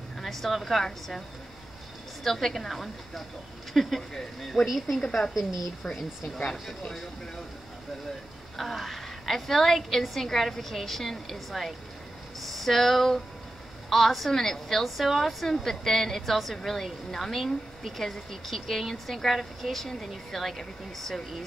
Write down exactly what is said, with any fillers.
and I still have a car, so still picking that one. What do you think about the need for instant gratification? Uh, I feel like instant gratification is like so awesome and it feels so awesome, but then it's also really numbing, because if you keep getting instant gratification, then you feel like everything's so easy.